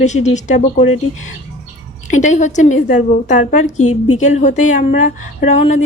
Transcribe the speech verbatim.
বেশি ডিস্টার্বও করে দিই। এটাই হচ্ছে মেজদার বউ। তারপর কি বিকেল হতেই আমরা রওনা